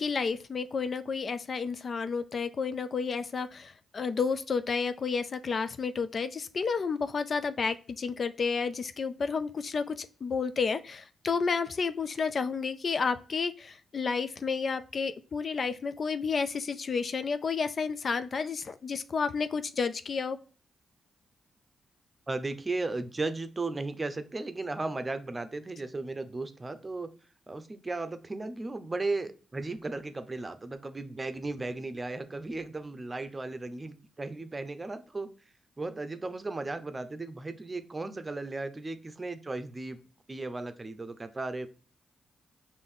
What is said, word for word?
कि लाइफ में कोई ना कोई ऐसा इंसान होता है, कोई ना कोई ऐसा अ, दोस्त होता है या कोई ऐसा क्लासमेट होता है जिसकी ना हम बहुत ज़्यादा बैक पिचिंग करते हैं, जिसके ऊपर हम कुछ ना कुछ बोलते हैं। तो मैं आपसे ये पूछना चाहूँगी कि आपके लाइफ में या आपके पूरी लाइफ में कोई भी ऐसी सिचुएशन या कोई ऐसा इंसान था जिस जिसको आपने कुछ जज किया हो? अ, देखिए जज तो नहीं कह सकते लेकिन हाँ, मज़ाक बनाते थे। जैसे वो मेरा दोस्त था तो अ, उसकी क्या आदत थी ना कि वो बड़े अजीब कलर के कपड़े लाता था। कभी बैंगनी-बैंगनी ले आया, कभी एकदम लाइट वाले रंगीन कहीं भी पहनेगा ना तो बहुत अजीब। तो हम उसका मज़ाक बनाते थे कि भाई तुझे ये कौन-सा कलर ले आया? तुझे किसने चॉइस दी कि ये वाला खरीदो? तो कहता अरे!